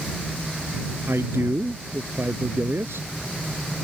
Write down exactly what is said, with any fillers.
I do with Physogilius.